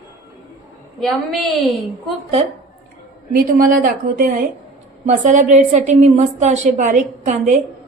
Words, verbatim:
Yummy खूप. तर मी तुम्हाला दाखवते आहे मसाला ब्रेडसाठी मी मस्त असे बारीक कांदे